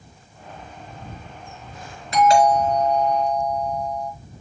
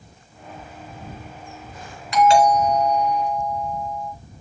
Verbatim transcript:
(no speech)